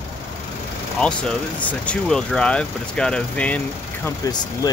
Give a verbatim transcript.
Also, this is a two-wheel drive, but it's got a Van Compass lift.